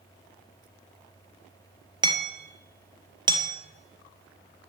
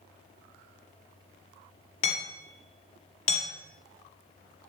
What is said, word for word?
(no speech)